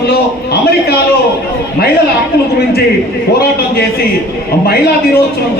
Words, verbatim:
అమెరికాలో మహిళల హక్కుల గురించి పోరాటం చేసి మహిళా దినోత్సవం